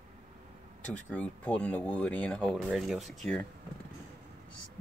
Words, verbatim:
Two screws pulling the wood in to hold the radio secure.